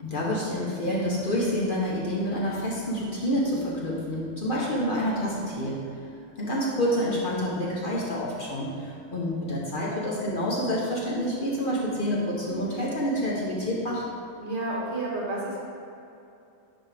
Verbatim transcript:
Da würde ich dir empfehlen, das Durchsehen deiner Ideen mit einer festen Routine zu verknüpfen, zum Beispiel über einer Tasse Tee. Ein ganz kurzer, entspannter Blick reicht da oft schon. Und mit der Zeit wird das genauso selbstverständlich wie zum Beispiel Zähneputzen und hält deine Kreativität wach. Ja, okay, aber was ist